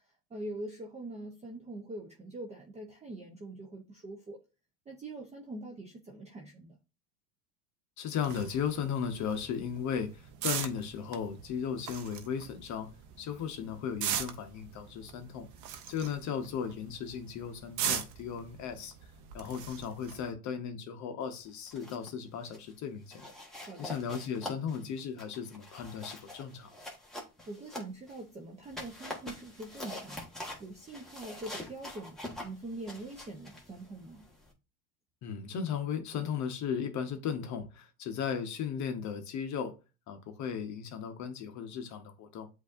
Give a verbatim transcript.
呃，有的时候呢，酸痛会有成就感，但太严重就会不舒服。那肌肉酸痛到底是怎么产生的？是这样的，肌肉酸痛呢，主要是因为锻炼的时候肌肉纤维微损伤，修复时呢会有炎症反应导致酸痛，这个呢叫做延迟性肌肉酸痛 （D O M S）。然后通常会在锻炼之后二十四到四十八小时最明显的。你想了解酸痛的机制，还是怎么判断是否正常？我更想知道怎么判断酸痛是不是正常，有信号或者标准能分辨危险的酸痛吗？嗯，正常微酸痛呢是一般是钝痛，只在训练的肌肉啊，不会影响到关节或者日常的活动。